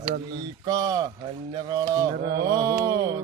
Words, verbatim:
ਨੀ ਕਾ ਹਨਰਾਲਾ ਹੋ